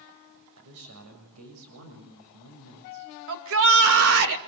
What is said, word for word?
The shadow gaze one move, one minute. Oh God!